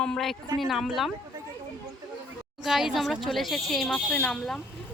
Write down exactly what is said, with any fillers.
আমরা এক্ষুনি নামলাম গাইজ, আমরা চলে এসেছি, এইমাত্র নামলাম।